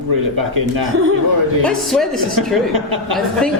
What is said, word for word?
Reel it back in now. You've already... I swear this is true. I think